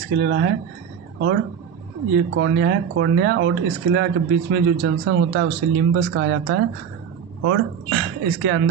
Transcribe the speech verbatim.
Sclera है, और ये कॉर्निया है। कॉर्निया और स्क्लेरा के बीच में जो जंक्शन होता है उसे लिम्बस कहा जाता है, और इसके अंदर